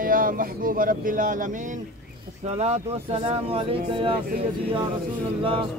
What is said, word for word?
या महबूब रब्बिल आलमीन, अस्सलातु वस्सलामु अलैका या सय्यदी या रसूलल्लाह।